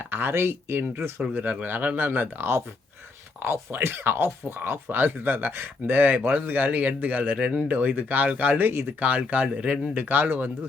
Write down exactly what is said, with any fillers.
அரை என்று சொல்கிறார்கள். அரைனா அது ஆஃப் ஆஃப் ஆஃப் ஆஃப் அதுதான் இந்த வலது கால் இடது கால் ரெண்டு இது கால் கால் இது கால் கால் ரெண்டு கால் வந்து